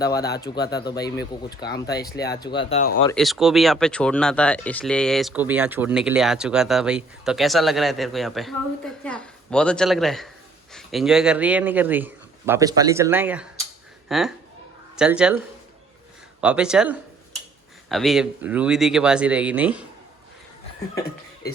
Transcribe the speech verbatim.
अहमदाबाद आ चुका था तो भाई मेरे को कुछ काम था इसलिए आ चुका था, और इसको भी यहाँ पे छोड़ना था इसलिए ये इसको भी यहाँ छोड़ने के लिए आ चुका था भाई। तो कैसा लग रहा है तेरे को यहाँ पे? बहुत अच्छा, बहुत अच्छा लग रहा है। एंजॉय कर रही है या नहीं कर रही? वापस पाली चलना है क्या? हैं चल चल वापस चल, अभी रूबी दी के पास ही रहेगी नहीं।